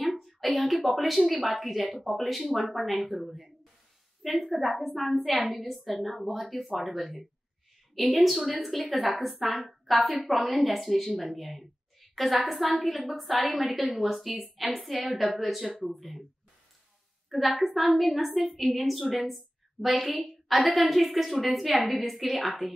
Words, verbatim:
है। और यहाँ की पॉपुलेशन की बात की जाए तो population one point nine crore है। फ्रेंड्स, कजाकिस्तान से एमबीबीएस करना बहुत ही अफोर्डेबल है। इंडियन स्टूडेंट्स के लिए कजाकिस्तान काफी प्रोमिनेंट डेस्टिनेशन बन गया है। कजाकिस्तान की लगभग सारी मेडिकल यूनिवर्सिटीज एमसीआई और डब्ल्यूएचओ अप्रूव्ड हैं। कजाकिस्तान में न सिर्फ इंडियन स्टूडेंट्स बल्कि अदर कंट्रीज के स्टूडेंट्स भी एमबीबीएस के लिए आते हैं।